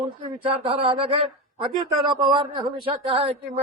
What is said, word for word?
उनकी विचारधारा अलग है। अजीत दादा पवार ने हमेशा कहा है कि मैं